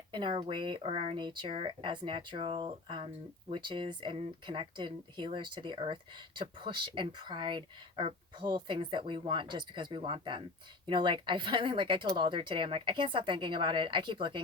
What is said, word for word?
in our way or our nature as natural um, witches and connected healers to the earth to push and pride or pull things that we want just because we want them. You know, like I finally, like I told Alder today, I'm like, I can't stop thinking about it. I keep looking